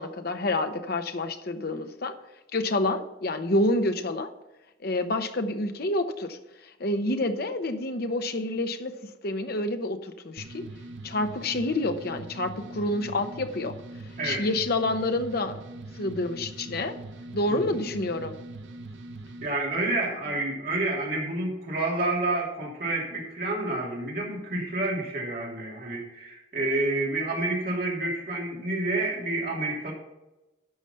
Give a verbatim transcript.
kadar herhalde karşılaştırdığımızda göç alan, yani yoğun göç alan başka bir ülke yoktur. Yine de dediğin gibi o şehirleşme sistemini öyle bir oturtmuş ki çarpık şehir yok, yani çarpık kurulmuş altyapı yok. Evet. Yeşil alanlarını da sığdırmış içine. Doğru mu düşünüyorum? Yani öyle, öyle hani bunun kurallarla kontrol etmek falan lazım. Bir de bu kültürel bir şey herhalde. Yani e, bir Amerikalı göçmenliyle bir Amerikalı